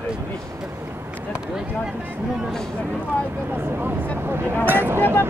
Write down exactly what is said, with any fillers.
Let's go.